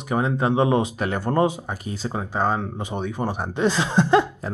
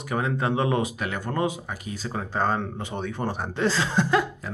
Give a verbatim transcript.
que van entrando a los teléfonos, aquí se conectaban los audífonos antes.